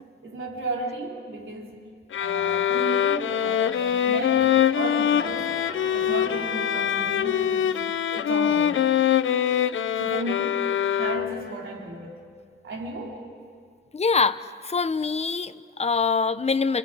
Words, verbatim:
is my priority because uh, for me, uh, health or happiness is not anything much different. It's all health. So for me, hands is what I go with. And you? Yeah, for me, uh, minimal.